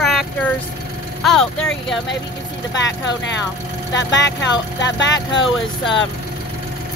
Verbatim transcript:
tractors. Oh, there you go. Maybe you can see the backhoe now. That backhoe, that backhoe is um,